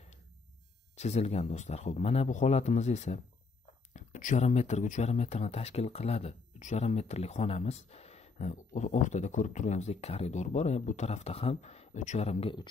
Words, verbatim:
chizilgan do'stlar. Xo'p, mana bu holatimiz esa uch yarim metrga uch yarim metrni tashkil qiladi. uch yarim metrlik xonamiz, o'rtada ko'rib turganingizdek koridor bor. Bu tarafda ham uch yarim ga uch